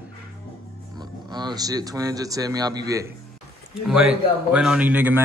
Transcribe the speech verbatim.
Oh shit, twin just tell me I'll be back. You know Wait, wait on these nigga, man.